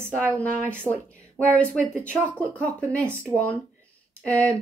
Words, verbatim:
style nicely. Whereas with the chocolate copper mist one, um,